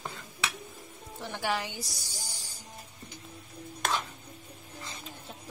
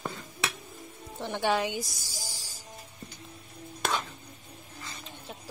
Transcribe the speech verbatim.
Ito na guys. Check